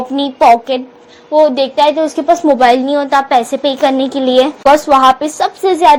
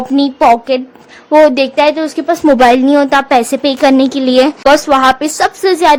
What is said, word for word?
अपनी पॉकेट वो देखता है तो उसके पास मोबाइल नहीं होता पैसे पे करने के लिए, बस वहाँ पे सबसे ज्यादा